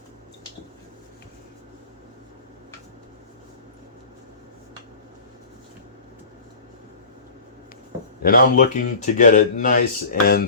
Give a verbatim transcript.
And I'm looking to get it nice and